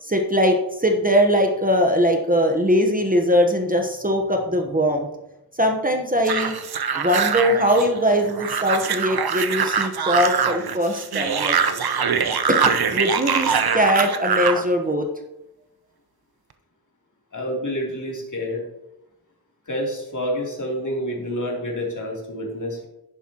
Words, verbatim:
sit like sit there like uh, like uh, lazy lizards and just soak up the warmth. Sometimes I wonder how you guys in the south react when you see fog for the first time. Like, would you be scared, amazed, or both? I would be literally scared because fog is something we do not get a chance to witness